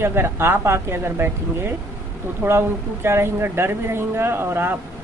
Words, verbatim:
अगर आप आके अगर बैठेंगे तो थोड़ा उनको क्या रहेगा, डर भी रहेगा और आप